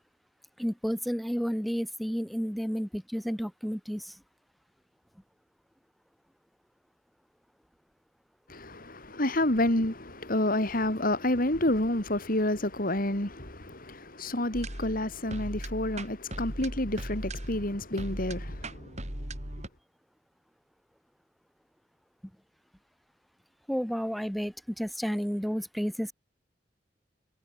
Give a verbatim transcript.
In person, I've only seen in them in pictures and documentaries. I have went. Uh, I have. Uh, I went to Rome for a few years ago and saw the Colosseum and the Forum. It's completely different experience being there. Oh wow, I bet just standing in those places